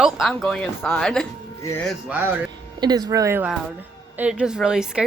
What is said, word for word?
Oh, I'm going inside. Yeah, it's loud. It is really loud. It just really scares me.